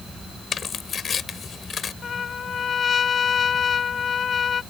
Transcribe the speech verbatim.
(no speech)